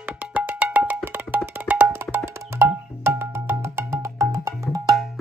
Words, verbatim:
(no speech)